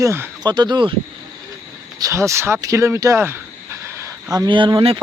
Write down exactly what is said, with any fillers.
কত দূর? ছ সাত কিলোমিটার। আমি আর মনে